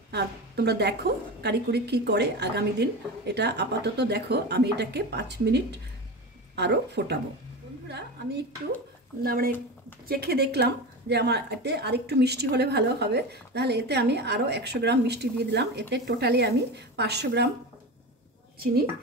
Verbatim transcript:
আর তোমরা দেখো কারিকুরি কি করে আগামী দিন। এটা আপাতত দেখো, আমি এটাকে পাঁচ মিনিট আরও ফোটাবো। বন্ধুরা আমি একটু মানে চেখে দেখলাম যে আমার এতে আর একটু মিষ্টি হলে ভালো হবে, তাহলে এতে আমি আরও একশো গ্রাম মিষ্টি দিয়ে দিলাম। এতে টোটালি আমি পাঁচশো গ্রাম চিনি